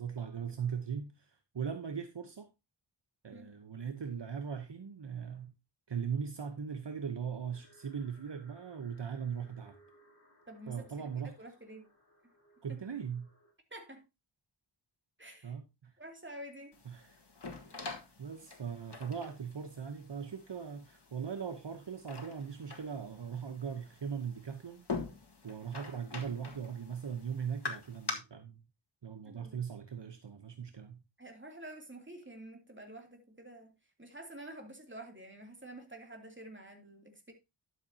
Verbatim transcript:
تطلع جبل سان كاترين. ولما جه فرصة مم. آه، ولقيت العيال رايحين، آه، كلموني الساعة اتنين الفجر، اللي هو اه سيب اللي في ايدك بقى وتعالى نروح دهب. طب ما سبتش فطبعا اللي في ما ايدك رحت، ورحت ليه؟ كنت نايم. اه وحشة أوي دي. بس ف- فضاعت الفرصة يعني. فشوف كده، والله لو الحوار خلص على كده ما عنديش مشكلة اروح اجر خيمة من ديكاثلون واروح اطلع الجبل لوحدي واقضي مثلا يوم هناك وبعد كده انزل، فاهم؟ لو الموضوع حلو خلص جدا. على كده قشطة، ما فيهاش مشكلة. هي الحوار حلو أوي بس مخيف يعني إنك تبقى لوحدك وكده. مش حاسة إن أنا هتبسط لوحدي يعني، حاسة إن أنا محتاجة حد أشير معاه الإكسبيرينس